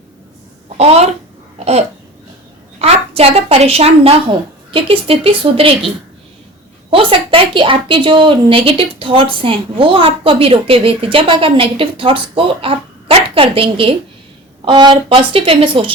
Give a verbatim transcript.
और आप ज़्यादा परेशान ना हो, क्योंकि स्थिति सुधरेगी। हो सकता है कि आपके जो नेगेटिव थॉट्स हैं वो आपको अभी रोके हुए थे। जब अगर नेगेटिव थॉट्स को आप कट कर देंगे और पॉजिटिव वे में सोच